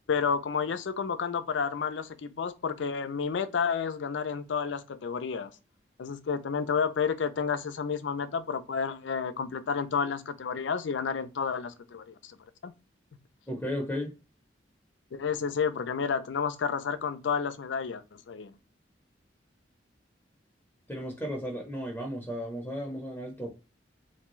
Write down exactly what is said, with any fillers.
Pero como ya estoy convocando para armar los equipos, porque mi meta es ganar en todas las categorías. Así es que también te voy a pedir que tengas esa misma meta para poder eh, completar en todas las categorías y ganar en todas las categorías, ¿te parece? Ok, ok. Sí, sí, sí, porque mira, tenemos que arrasar con todas las medallas ahí. Tenemos que arrasar. No, ahí vamos, a- vamos a, vamos a ganar el top.